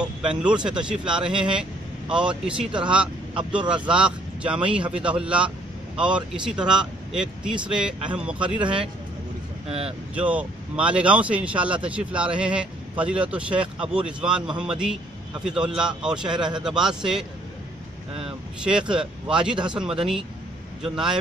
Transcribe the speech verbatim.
बेंगलुरु से तशरीफ़ ला रहे हैं और इसी तरह अब्दुल रज़्ज़ाक़ जामई हफ़िज़हुल्लाह और इसी तरह एक तीसरे अहम मुक़र्रिर हैं जो मालेगांव से इंशाअल्लाह तशरीफ़ ला रहे हैं, फ़ज़ीलतुल शेख अबू रिज़वान मोहम्मदी हफ़िज़हुल्लाह, और शहर हैदराबाद से शेख वाजिद हसन मदनी जो नायब